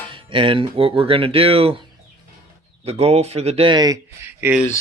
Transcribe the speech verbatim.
And what we're going to do, the goal for the day is